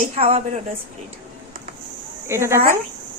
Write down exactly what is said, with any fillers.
এই খাওয়া বেরোটা স্প্রিট এটা দেখো